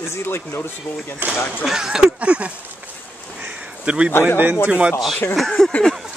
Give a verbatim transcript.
Is he like noticeable against the backdrop? Did we blend in too much?